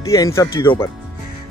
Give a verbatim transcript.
इन सब चीजों पर।